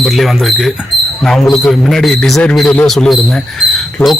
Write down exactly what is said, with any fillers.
நம்பர்லேயே வந்திருக்கு. நான் உங்களுக்கு முன்னாடி டிசைர் வீடியோலேயே சொல்லியிருந்தேன், லோ